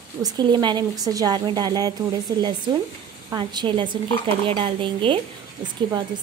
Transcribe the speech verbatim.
उसके लिए मैंने मिक्सर जार में डाला है थोड़े से लहसुन, पाँच छः लहसुन की कलियाँ डाल देंगे। उसके बाद